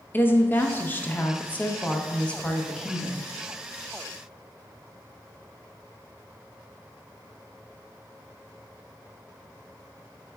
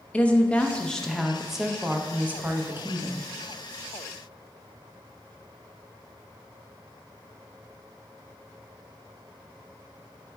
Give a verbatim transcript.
It is an advantage to have it so far from this part of the kingdom.